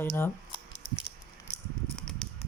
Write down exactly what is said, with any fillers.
นะครับ